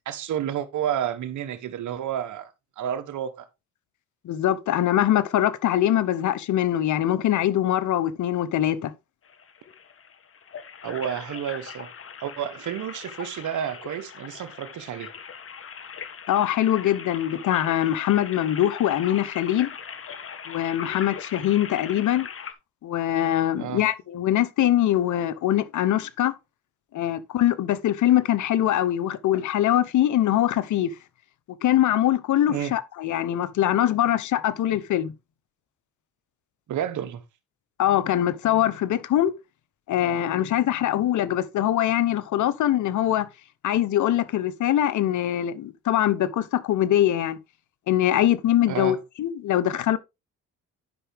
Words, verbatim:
حاسه اللي هو مننا كده، اللي هو على أرض الواقع. بالظبط، انا مهما اتفرجت عليه ما بزهقش منه، يعني ممكن اعيده مرة واتنين وتلاتة. هو حلو أوي الصراحة. هو فيلم وش في وش ده كويس، أنا لسه ما اتفرجتش عليه. اه حلو جدا، بتاع محمد ممدوح وأمينة خليل ومحمد شاهين تقريبا، اه ويعني وناس تاني وأنوشكا. آه، كل بس الفيلم كان حلو قوي، وخ- والحلاوة فيه ان هو خفيف، وكان معمول كله في امم شقة، يعني ما طلعناش بره الشقة طول الفيلم. بجد والله. اه كان متصور في بيتهم. آه انا مش عايزة احرقه لك، بس هو يعني الخلاصة ان هو عايز يقول لك الرسالة ان طبعا بقصة كوميدية، يعني ان اي اتنين اه متجوزين لو دخلوا